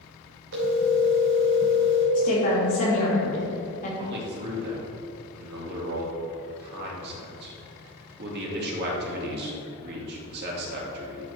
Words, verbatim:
Stay by the semi-armed and only through them, in a literal crime sense, will the initial activities reach satisfactory